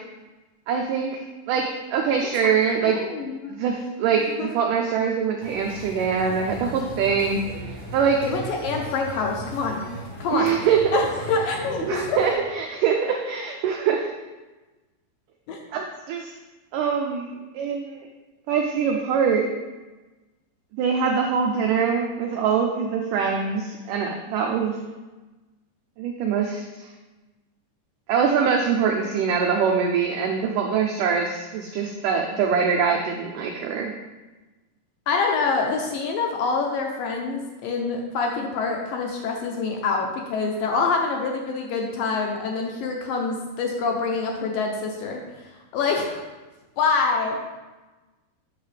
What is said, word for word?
I think, like, okay, It's sure, like, okay. the f like, The Fault in Our Stars, we went to Amsterdam, I had the whole thing, but, like We went to Anne Frank house, come on. Come on. That's just, um, in Five Feet Apart, they had the whole dinner with all of the friends, and, uh, that was, I think, the most that was the most important scene out of the whole movie, and The Fault in Our Stars is just that the writer guy didn't like her. I don't know, the scene of all of their friends in Five Feet Apart kinda stresses me out because they're all having a really, really good time, and then here comes this girl bringing up her dead sister. Like, why?